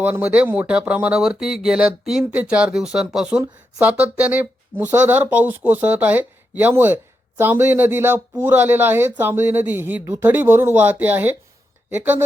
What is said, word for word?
गावांमध्ये मोठ्या प्रमाणावरती गेल्या तीन ते चार दिवसांपासून सातत्याने मुसळधार पाऊस कोसळत आहे। यामुळे चांबळी नदीला पूर आलेला आहे। चांबळी नदी ही दुथडी भरून वाहते आहे। एकंदर